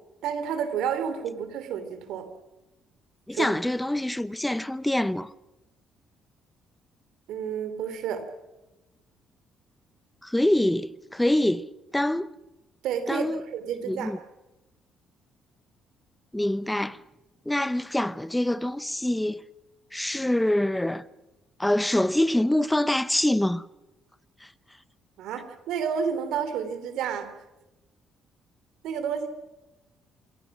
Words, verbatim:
但是它的主要用途不是手机托。你讲的这个东西是无线充电吗？嗯，不是。可以可以当对，可以当当手机支架。礼物，明白？那你讲的这个东西是呃手机屏幕放大器吗？啊，那个东西能当手机支架？那个东西